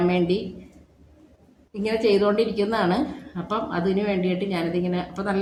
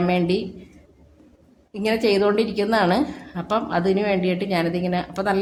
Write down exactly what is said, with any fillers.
വേണ്ടി ഇങ്ങനെ ചെയ്തുകൊണ്ടിരിക്കുന്നതാണ്. അപ്പം അതിന് വേണ്ടിയിട്ട് ഞാനിതിങ്ങനെ അപ്പോൾ നല്ല